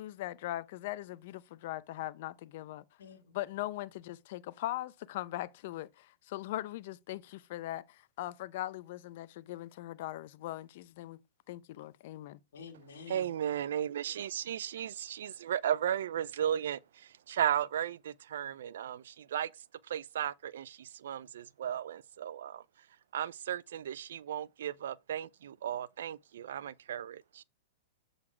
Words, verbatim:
use that drive, because that is a beautiful drive to have, not to give up, but know when to just take a pause to come back to it. So, Lord, we just thank you for that, uh, for godly wisdom that you're giving to her daughter as well. In Jesus' name, we thank you, Lord. Amen. Amen. Amen. Amen. She's she, she's she's a very resilient child, very determined. Um, she likes to play soccer and she swims as well. And so um, I'm certain that she won't give up. Thank you all. Thank you. I'm encouraged.